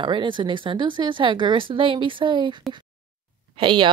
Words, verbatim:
All right, until next time, deuces. Have a great rest of the day and be safe. Hey, y'all.